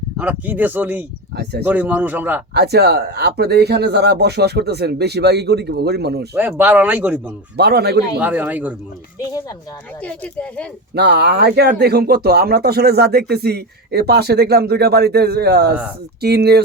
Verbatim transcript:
আমরা কি দিয়ে চলি, গরিব মানুষ আমরা। আচ্ছা, আপনাদের এখানে যারা বসবাস করতেছেন বেশিরভাগই গরিব গরিব মানুষ? বারো নাই গরিব মানুষ, বারো নাই গরিব বারো নাই গরিব মানুষ না। হাইটার দেখুন কত, আমরা তো আসলে যা দেখতেছি এর পাশে দেখলাম দুইটা বাড়িতে টিনের